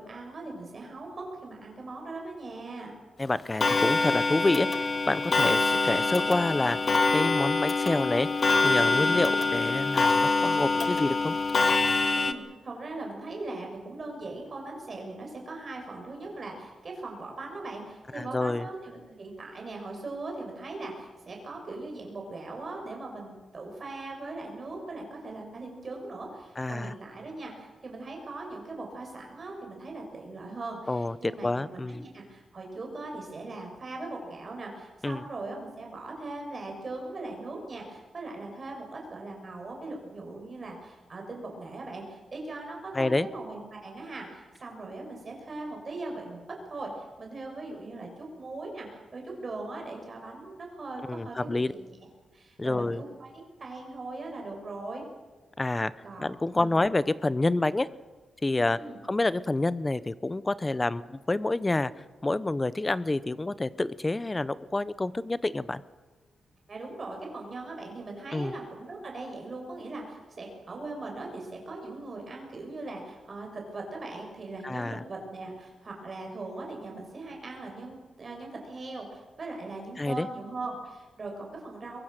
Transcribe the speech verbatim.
Ăn á thì mình sẽ háo hức khi mà ăn cái món đó lắm á nha. Nghe bạn kể thì cũng thật là thú vị ấy. Bạn có thể s kể sơ qua là cái món bánh xèo này ấy, thì, ờ, nguyên liệu để làm nó có gồm cái gì được không? Ừm, thật ra là mình thấy làm thì cũng đơn giản thôi, bánh xèo thì nó sẽ có hai phần, thứ nhất là cái phần vỏ bánh á bạn, thì À, vỏ bánh rồi, á thì mình hiện tại nè, hồi xưa á thì mình thấy là sẽ có, kiểu như, dạng bột gạo á, để mà mình tự pha với lại nước, với lại có thể là pha thêm trứng nữa. Còn à, hiện tại đó nha, thì mình thấy có những cái bột pha sẵn á, thì mình thấy là tiện lợi hơn. ồ, tiện Nhưng mà quá, mình á ừm, nha, hồi trước á thì sẽ làm pha với bột gạo nè, xong ừm, rồi á mình sẽ bỏ thêm là trứng với lại nước nha, với lại là thêm một ít, gọi là, màu á, ví dụ dụ như là, ờ, tinh bột nghệ á bạn, để cho nó có hay thêm cái đấy. màu vàng vàng á ha. Xong rồi á, mình sẽ thêm một tí gia vị một ít thôi, mình thêm ví dụ như là chút muối nè, rồi chút đường á, để cho bánh nó hơi có Ừm, hơi cái hợp vị lý đấy. nhẹ nhẹ, rồi mình Rồi, cứ khuấy tan thôi á là được rồi. à, Còn bạn cũng có ừm, nói về cái phần nhân bánh ấy, thì, ờ, ừm. không biết là cái phần nhân này thì cũng có thể làm với mỗi nhà, mỗi một người thích ăn gì thì cũng có thể tự chế hay là nó cũng có những công thức nhất định hả bạn? À, đúng rồi, cái phần nhân á bạn thì mình thấy á Ừm, là cũng rất là đa dạng luôn. Có nghĩa là sẽ ở quê mình á thì sẽ có những người ăn, kiểu như là, ờ, thịt vịt á bạn, thì là nhân thịt à, vịt nè, hoặc là thường á thì nhà mình sẽ hay ăn là nhân, a, nhân thịt heo với lại là nhân hay đấy. tôm nhiều hơn. Rồi còn cái phần rau